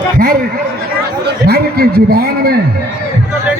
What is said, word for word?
हर हर की जुबान में